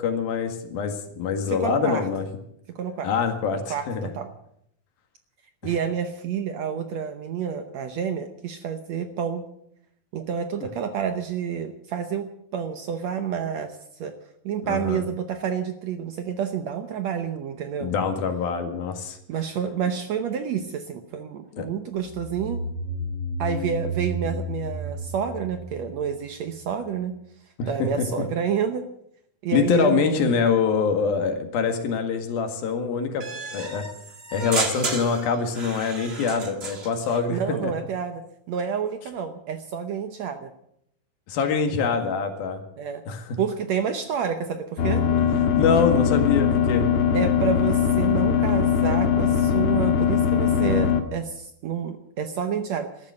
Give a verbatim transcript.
ficando mais, mais, mais Ficou no isolada, não? quarto. Não. Ficou no quarto. Ah, no quarto. Quarto total. E a minha filha, a outra menina, a gêmea, quis fazer pão. Então é toda aquela parada de fazer o pão, sovar a massa, limpar a mesa, Aham. botar farinha de trigo, não sei o que. Então, assim, dá um trabalhinho, entendeu? Dá um trabalho, nossa. Mas foi, mas foi uma delícia, assim, foi muito gostosinho. Aí vie- veio minha, minha sogra, né? Porque não existe ex-sogra, né? Então é minha sogra ainda. E aí Literalmente, né? eu. O, parece que na legislação a única é, é- é relação que não acaba, isso não é nem piada, é com a sogra. Não, não é piada. Não é a única, não. É sogra e enteada. Sogra enteada, ah, tá. É. Porque tem uma história, quer saber por quê? Não, não sabia por quê. É pra você não casar com a sua. Por isso que você é, s- não, é sogra e enteada.